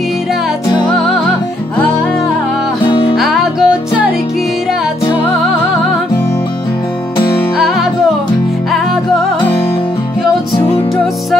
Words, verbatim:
चर्किरहेछ आगो चर्किरहेछ आगो आगो यो झुटो